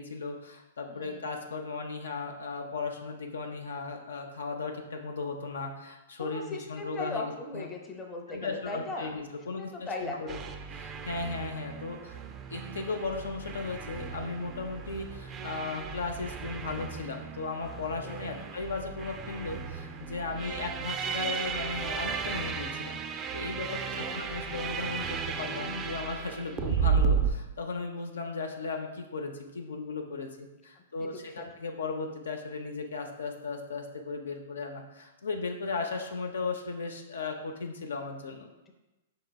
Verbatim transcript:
ছিল। তারপরে কাজকর্ম অনীহা, আ পড়াশোনার দিকে অনীহা, আ খাওয়া-দাওয়া ঠিকঠাক মতো হতো না। পুরো শরীর ভীষণ সিস্টেমটাই রোগাক্রান্ত অচল হতো। হয়ে গেছিল বলতে গেলে, তাই না? হয়ে গেছিল। কোন শুনে তো কিছুতে তাই আসলে লাগছে। হ্যাঁ, হ্যাঁ, হ্যাঁ। তো এর থেকেও বড় সমস্যাটা হয়েছে আমি মোটামুটি আ ক্লাসে স্টুডেন্ট ভালো ছিলাম। তো আমার পড়াশোনায় এতটাই বাজে প্রভাব পড়লো যে আমি এক আমাকে আসলে খুব ভাঙলো। তখন আমি বুঝলাম যে আসলে আমি কি করেছি, কি ভুলগুলো করেছি। তো সত্যি সেখান দুঃখের। থেকে পরবর্তীতে আসলে নিজেকে আস্তে, আস্তে, আস্তে, আস্তে করে বের করে আনা। তবে বের করে আসার সময়টাও আসলে বেশ আ কঠিন ছিল আমার জন্য।